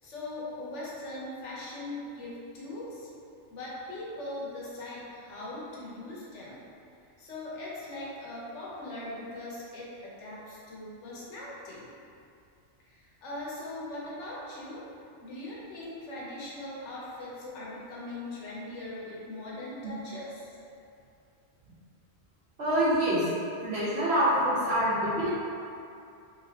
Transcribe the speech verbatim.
So, Western fashion give tools, but people decide how to use them. So, it's like uh, popular because it adapts to personality. Uh, so, what about you? Do you think traditional outfits are becoming trendier with modern touches? Uh, yes, traditional outfits are definitely